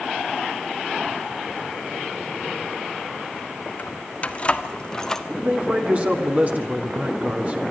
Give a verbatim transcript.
You may find yourself molested by the black guards.